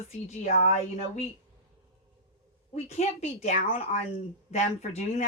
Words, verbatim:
C G I, you know, we we can't be down on them for doing that.